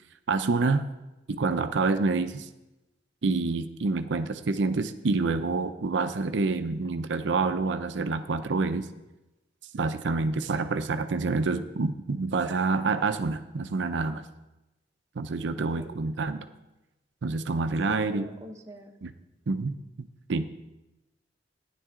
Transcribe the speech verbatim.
Haz una y cuando acabes me dices y, y me cuentas qué sientes y luego vas a, eh, mientras yo hablo vas a hacerla cuatro veces, básicamente para prestar atención. Entonces vas a, a- haz una, haz una nada más. Entonces yo te voy contando. Entonces tomas el aire. O sea, Ujú. Sí.